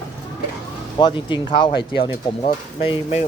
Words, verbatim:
เพราะจริงๆข้าวไข่เจียวเนี่ยผมก็ไม่ไม่